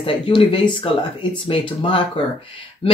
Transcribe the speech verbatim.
that Uli Veiskal of It's Made to Marker